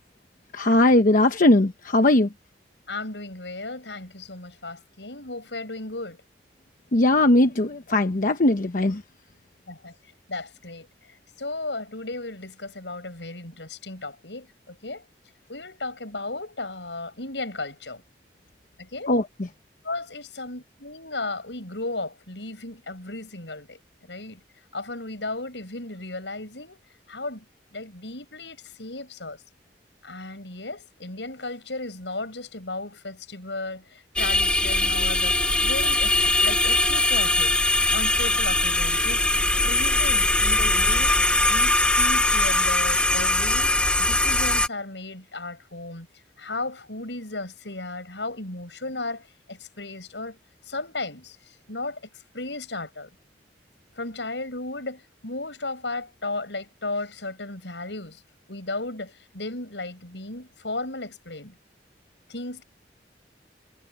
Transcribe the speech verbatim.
Hi, good afternoon. How are you? I'm doing well. Thank you so much for asking. Hope we're doing good. Yeah, me too. Fine, definitely fine. That's great. So, uh, today we'll discuss about a very interesting topic. Okay. We will talk about uh, Indian culture. Okay. Okay. Because it's something uh, we grow up living every single day, right? Often without even realizing how like deeply it shapes us. And yes, Indian culture is not just about festival, tradition, or the very ex- like exclusive on social occasions. It's present in the way we speak to others, the way decisions are made at home, how food is uh, shared, how emotion are expressed, or sometimes not expressed at all. From childhood, most of our taught like taught certain values without them like being formal explained. Things